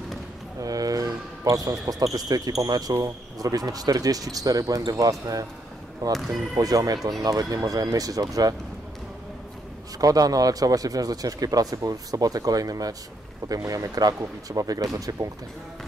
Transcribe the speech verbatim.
Patrząc po statystyki po meczu, zrobiliśmy czterdzieści cztery błędy własne. To na tym poziomie to nawet nie możemy myśleć o grze. Szkoda, no ale trzeba się wziąć do ciężkiej pracy, bo już w sobotę kolejny mecz. Podejmujemy Kraków i trzeba wygrać za trzy punkty.